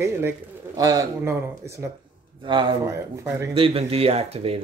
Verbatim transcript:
Like, uh, no, no, it's not uh, firing. They've been deactivated.